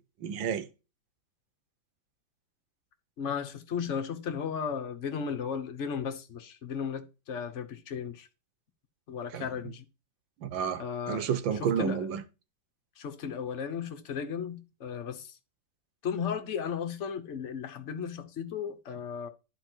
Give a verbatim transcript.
نهائي. ما شفتوش، انا شفت اللي هو فينوم، اللي هو فينوم بس مش فينوم ليت ذير بي تشينج ولا كارنج. اه, آه انا شفتهم شفت كلهم والله. شفت الاولاني وشفت ليجند. آه بس توم هاردي انا اصلا اللي حببني في شخصيته آه